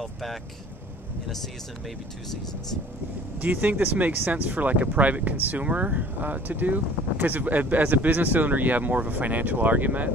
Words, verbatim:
back in a season, maybe two seasons. Do you think this makes sense for like a private consumer uh, to do? Because as a business owner, you have more of a financial argument.